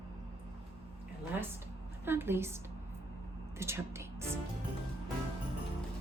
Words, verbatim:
And last but not least, the chutneys.